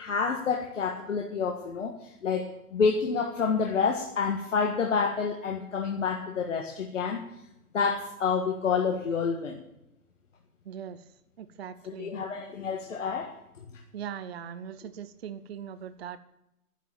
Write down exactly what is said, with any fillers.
has that capability of, you know, like waking up from the rest and fight the battle and coming back to the rest again. That's uh, we call a real win. Yes, So do you exactly. have anything else to add? Yeah, yeah. I'm also just thinking about that